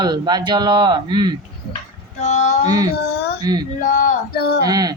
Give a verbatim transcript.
বা জল হুম ত হুম ল ত